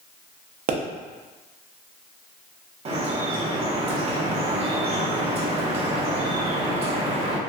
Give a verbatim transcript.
(no speech)